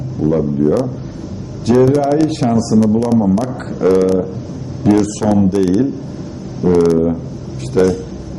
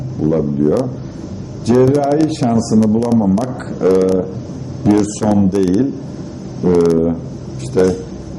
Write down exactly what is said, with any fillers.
bulabiliyor. Cerrahi şansını bulamamak e, bir son değil. E, işte